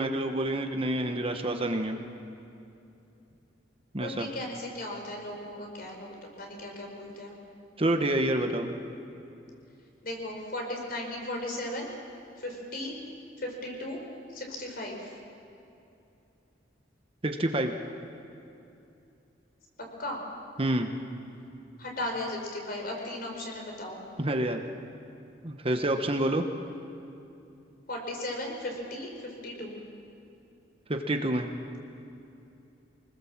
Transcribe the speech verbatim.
के लोग बोलेंगे कि नहीं हिंदी राष्ट्रभाषा नहीं है ऐसा। ठीक है, ऐसे क्या होता है लोगों को, क्या लोग तो पता नहीं क्या क्या बोलते हैं। चलो ठीक है, ईयर बताओ। देखो nineteen forty seven, fifty, fifty to, sixty five. Sixty five पक्का? हम्म हटा दिया सिक्सटी फाइव। अब तीन ऑप्शन है, बताओ। अरे यार फिर से ऑप्शन बोलो। Forty seven, fifty, fifty to. Fifty to में